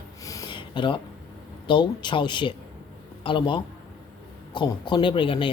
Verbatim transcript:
အဲ့တော့three six eightအားလုံးပေါင်းခွန်ခုနှစ်ပရိကနှစ်